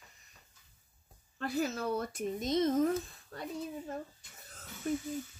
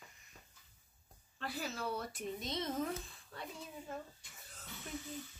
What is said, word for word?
I didn't know what to do. I didn't even know.